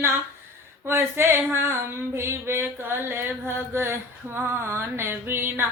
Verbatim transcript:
ना वैसे हम भी बेकल भगवान बिना।